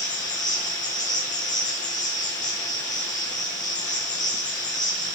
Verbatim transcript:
(no speech)